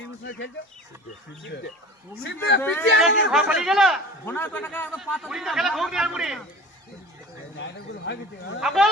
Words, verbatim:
সিদ্ধ